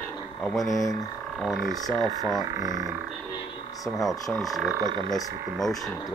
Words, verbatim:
I went in on the sound font and somehow changed it. I think I messed with the motion